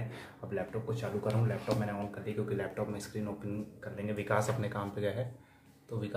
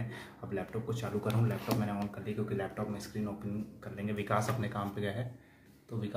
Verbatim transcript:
अब लैपटॉप को चालू करूँ। लैपटॉप मैंने ऑन कर ली क्योंकि लैपटॉप में स्क्रीन ओपन कर लेंगे। विकास अपने काम पे गया है तो विकास